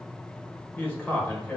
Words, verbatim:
He is caught and